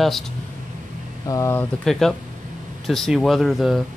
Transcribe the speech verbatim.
test uh, the pickup to see whether the